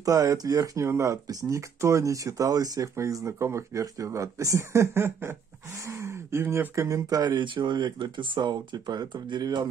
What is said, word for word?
читает верхнюю надпись. Никто не читал из всех моих знакомых верхнюю надпись. И мне в комментарии человек написал, типа, это в деревянном